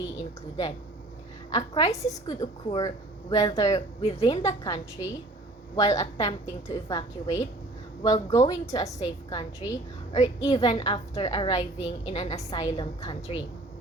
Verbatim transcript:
be included. A crisis could occur whether within the country, while attempting to evacuate, while going to a safe country, or even after arriving in an asylum country.